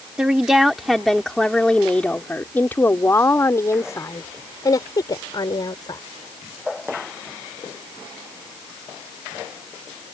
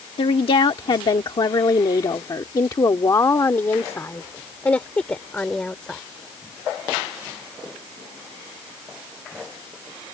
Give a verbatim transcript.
The redoubt had been cleverly made over into a wall on the inside and a thicket on the outside.